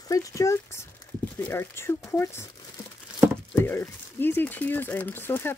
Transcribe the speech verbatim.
fridge jugs. They are two quarts. They are easy to use. I am so happy